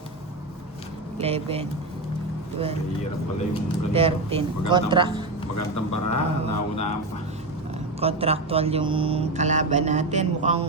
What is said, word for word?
eleven, twelve, thirteen. Contract. Magandang para, naunahan pa. Contractual yung kalaban natin. Mukhang